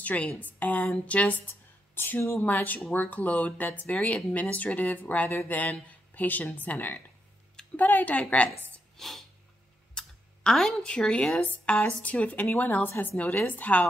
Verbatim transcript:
constraints and just too much workload that's very administrative rather than patient-centered. But I digress. I'm curious as to if anyone else has noticed how